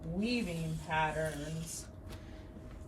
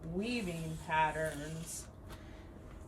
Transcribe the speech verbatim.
weaving patterns.